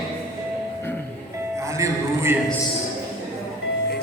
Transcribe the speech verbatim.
Aleluias.